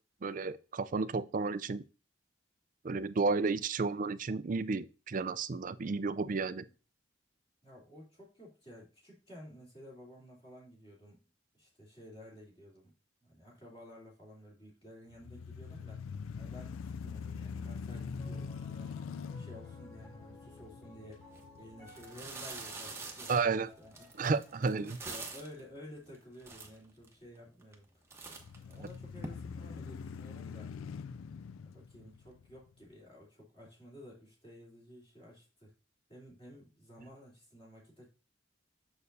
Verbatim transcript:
Böyle kafanı toplaman için, böyle bir doğayla iç içe olman için iyi bir plan aslında. Bir iyi bir hobi yani. Ya o çok yok ya. Küçükken mesela babamla falan gidiyordum. İşte şeylerle gidiyordum. Hani akrabalarla falan böyle büyüklerin yanında gidiyordum da. Hani ben küçüktüm o gün yani. Ben sadece gidiyordum böyle şey olsun diye. Hani böyle süs olsun diye eline şey verirler ya. Süs Aynen. işte. Aynen. Ya öyle öyle takılıyordum yani. Çok şey yapmıyordum. Ona çok hevesim var diye düşünüyorum da. Bakayım çok yok gibi ya. O çok açmadı da üç D yazıcı işi açtı. Hem hem zaman açısından vakit